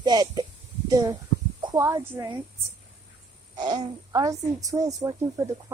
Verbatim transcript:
that the, the quadrant and Odyssey Twins working for the quadrant.